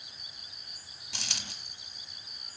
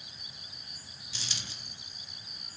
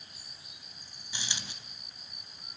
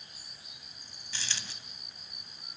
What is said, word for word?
(no speech)